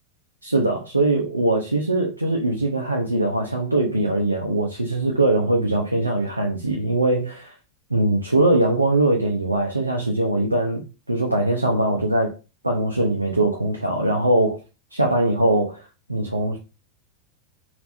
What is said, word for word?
是的，所以我其实就是雨季跟旱季的话，相对比而言，我其实是个人会比较偏向于旱季，因为，嗯，除了阳光热一点以外，剩下时间我一般，比如说白天上班，我就在办公室里面就有空调，然后下班以后，你从